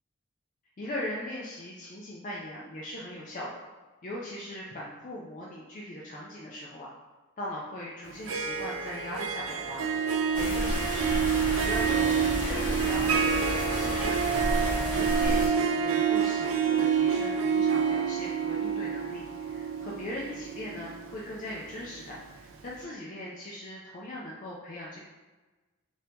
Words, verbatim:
一个人练习情景扮演啊，也是很有效的，尤其是反复模拟具体的场景的时候啊，大脑会逐渐习惯在压力下表达。研究显示，只要有正向和正向练习，也能够显著的提升临场表现和应对能力。和别人一起练呢，会更加有真实感，但自己练其实同样能够培养这